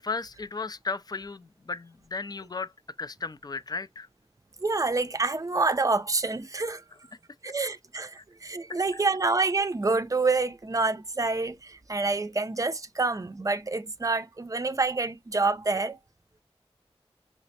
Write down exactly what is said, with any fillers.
First, it was tough for you, but then you got accustomed to it, right? Yeah, like I have no other option. Like yeah, now I can go to like north side and I can just come, but it's not even if I get job there.